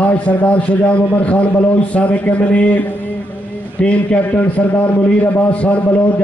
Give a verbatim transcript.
आज सरदार शुजा उमर खान बलोच साबिक team captain सरदार Munir Abbas Khan Bloch.